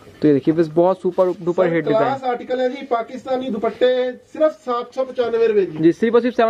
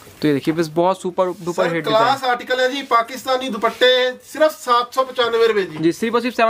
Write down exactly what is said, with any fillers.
तो ये देखिए बस बहुत super duper hit design, class article है जी। पाकिस्तानी दुपट्टे सिर्फ सात सौ पचानवे रुपए जी जी, सिर्फ और सिर्फ